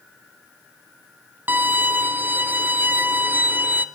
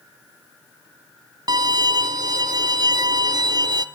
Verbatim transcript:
(no speech)